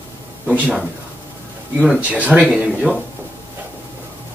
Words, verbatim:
용신합니다. 이거는 제살의 개념이죠.